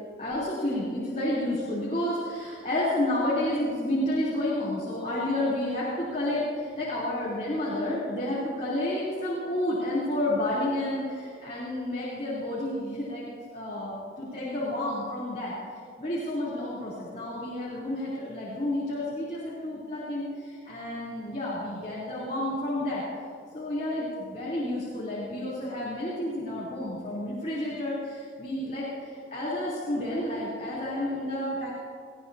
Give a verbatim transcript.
I also feel it's very useful because as nowadays it's winter is going on, so earlier we have to collect, like our grandmother, they have to collect some wood and for burning and and make their body like uh, to take the warmth from that. Very so much long process. Now we have room heater, like room heaters. We just have to plug in, and yeah, we get the warmth from that. So yeah, it's very useful. Like we also have many things in our home, from refrigerator. We like as a student, like as I am in the